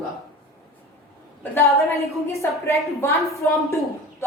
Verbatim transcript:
बताओ, अगर मैं लिखूंगी सब्ट्रैक्ट वन फ्रॉम टू